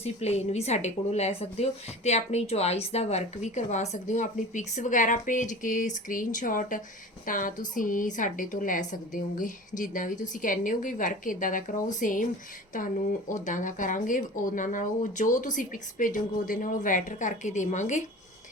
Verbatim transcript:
ਤੁਸੀਂ ਪਲੇਨ ਵੀ ਸਾਡੇ ਕੋਲੋਂ ਲੈ ਸਕਦੇ ਹੋ ਤੇ ਆਪਣੀ ਚੁਆਇਸ ਦਾ ਵਰਕ ਵੀ ਕਰਵਾ ਸਕਦੇ ਹੋ। ਆਪਣੀ ਪਿਕਸ ਵਗੈਰਾ ਭੇਜ ਕੇ ਸਕਰੀਨਸ਼ਾਟ ਤਾਂ ਤੁਸੀਂ ਸਾਡੇ ਤੋਂ ਲੈ ਸਕਦੇ ਹੋਗੇ। ਜਿੱਦਾਂ ਵੀ ਤੁਸੀਂ ਕਹਿੰਦੇ ਹੋਗੇ ਵਰਕ ਇਦਾਂ ਦਾ ਕਰਾਓ, ਸੇਮ ਤੁਹਾਨੂੰ ਉਦਾਂ ਦਾ ਕਰਾਂਗੇ। ਉਹਨਾਂ ਨਾਲ ਜੋ ਤੁਸੀਂ ਪਿਕਸ ਭੇਜੋਗੇ ਉਹਦੇ ਨਾਲ ਬੈਟਰ ਕਰਕੇ ਦੇਵਾਂਗੇ।